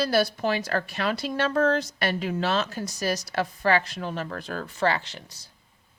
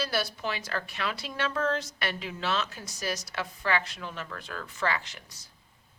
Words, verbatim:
those points are counting numbers and do not consist of fractional numbers or fractions.